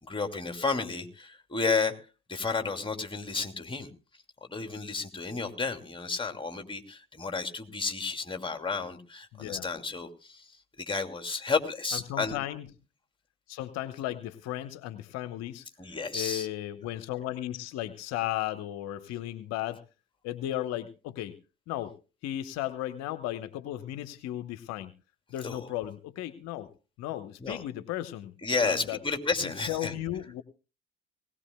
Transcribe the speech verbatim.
grew up in a family where the father does not even listen to him, or don't even listen to any of them, you understand? Or maybe the mother is too busy, she's never around, Yeah. understand? So the guy was And helpless. And sometimes, sometimes like the friends and the families, yes, uh, when someone is like sad or feeling bad, uh, they are like, okay, no, he is sad right now, but in a couple of minutes he will be fine. There's no oh, problem. Okay, no, no, speak no, with the person yeah, uh, speak that with the person. tell you